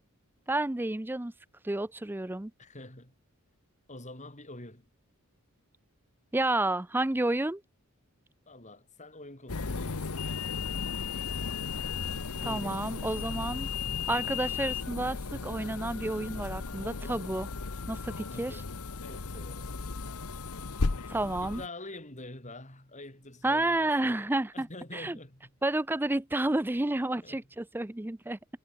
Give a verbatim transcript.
Ben deyim canım sıkılıyor oturuyorum. O zaman bir oyun. Ya hangi oyun? Valla sen oyun konuşturabilirsin. Tamam o zaman arkadaşlar arasında sık oynanan bir oyun var aklımda. Tabu. Nasıl fikir? Tabu. Evet, severim. Tamam. İddialıyımdır da. Ayıptır söylemesi. Ha. Ben o kadar iddialı değilim açıkça söyleyeyim de.